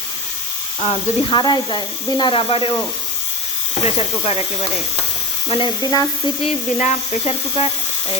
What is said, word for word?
যদি হারায় যায় বিনা রাবারেও প্রেশার কুকার একেবারে মানে বিনা সিটি বিনা প্রেশার কুকার